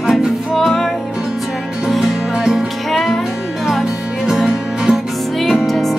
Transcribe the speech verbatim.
right for you will drink, but it cannot feel it. Sleep does